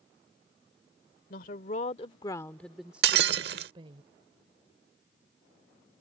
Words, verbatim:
Not a rod of ground had been spared for the spade.